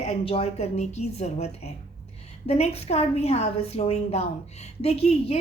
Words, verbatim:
Enjoy करने की ज़रूरत है। The next card we have is slowing down. देखिए ये